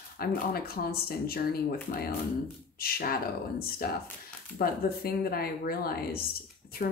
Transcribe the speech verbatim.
I'm on a constant journey with my own shadow and stuff. But the thing that I realized